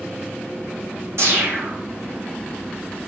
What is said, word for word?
(no speech)